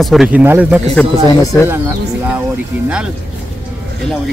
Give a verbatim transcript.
Los originales, ¿no? Que se empezaron a hacer. La, la original. Es la original.